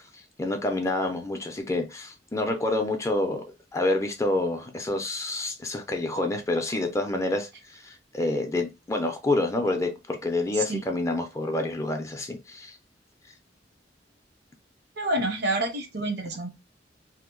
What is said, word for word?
ya no caminábamos mucho, así que no recuerdo mucho haber visto esos, esos callejones, pero sí, de todas maneras, eh, de, bueno, oscuros, ¿no? Porque de, porque de día sí Sí. caminamos por varios lugares así. Pero bueno, la verdad que estuvo interesante.